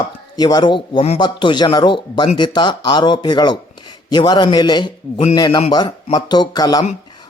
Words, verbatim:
ಇವರು ಒಂಬತ್ತು ಜನರು ಬಂಧಿತ ಆರೋಪಿಗಳು. ಇವರ ಮೇಲೆ ಗುನ್ನೆ ನಂಬರ್ ಮತ್ತು ಕಲಂ